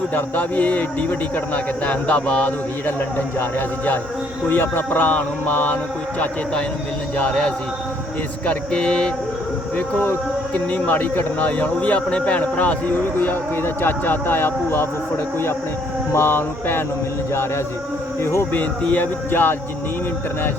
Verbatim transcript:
ਡਰਦਾ ਵੀ ਇਹ ਏਡੀ ਵੱਡੀ ਘਟਨਾ ਕਿੱਦਾਂ ਅਹਿਮਦਾਬਾਦ ਹੋ ਗਈ, ਜਿਹੜਾ ਲੰਡਨ ਜਾ ਰਿਹਾ ਸੀ ਜਹਾਜ਼, ਕੋਈ ਆਪਣਾ ਭਰਾ ਨੂੰ ਮਾਂ ਨੂੰ ਕੋਈ ਚਾਚੇ ਤਾਏ ਨੂੰ ਮਿਲਣ ਜਾ ਰਿਹਾ ਸੀ। ਇਸ ਕਰਕੇ ਵੇਖੋ ਕਿੰਨੀ ਮਾੜੀ ਘਟਨਾ ਹੋਈ। ਉਹ ਵੀ ਆਪਣੇ ਭੈਣ ਭਰਾ ਸੀ, ਉਹ ਵੀ ਕੋਈ ਕਿਸੇ ਦਾ ਚਾਚਾ ਤਾਇਆ ਭੂਆ ਫੁੱਫੜ ਕੋਈ ਆਪਣੇ ਮਾਂ ਨੂੰ ਭੈਣ ਨੂੰ ਮਿਲਣ ਜਾ ਰਿਹਾ ਸੀ। ਇਹੋ ਬੇਨਤੀ ਹੈ ਵੀ ਜਹਾਜ਼ ਜਿੰਨੀ ਵੀ ਇੰਟਰਨੈਸ਼ਨਲ